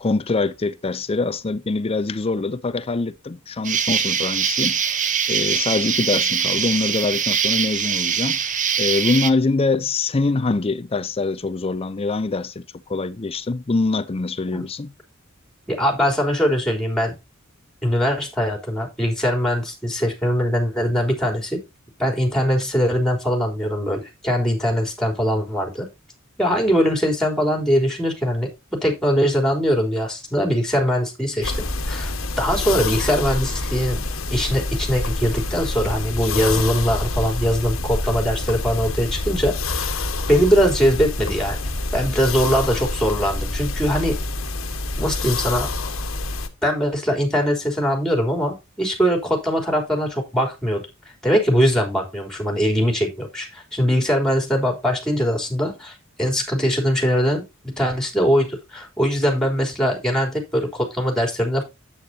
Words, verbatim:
Computer Architect dersleri aslında beni birazcık zorladı fakat hallettim. Şu anda son sınıf öğrencisiyim. Ee, sadece iki dersim kaldı. Onları da verdikten sonra mezun olacağım. Ee, bunun haricinde senin hangi derslerde çok zorlandın ya da hangi dersleri çok kolay geçtin? Bunun hakkında ne söyleyebilirsin? Ya ben sana şöyle söyleyeyim, ben üniversite hayatına bilgisayar mühendisliği seçmemin nedenlerinden bir tanesi, ben internet sitelerinden falan anlıyordum böyle. Kendi internet sitem falan vardı. Ya hangi bölüm seçsem falan diye düşünürken hani bu teknolojiden anlıyorum diye aslında bilgisayar mühendisliği seçtim. Daha sonra bilgisayar mühendisliği içine, içine girdikten sonra hani bu yazılımlar falan, yazılım kodlama dersleri falan ortaya çıkınca beni biraz cezbetmedi yani. Ben biraz zorlarda çok zorlandım. Çünkü hani nasıl diyeyim sana, ben mesela internet sitesini anlıyorum ama hiç böyle kodlama taraflarına çok bakmıyordum. Demek ki bu yüzden bakmıyormuşum. Hani ilgimi çekmiyormuş. Şimdi bilgisayar mühendisliğine ba- başlayınca da aslında en sıkıntı yaşadığım şeylerden bir tanesi de oydu. O yüzden ben mesela genelde hep böyle kodlama derslerine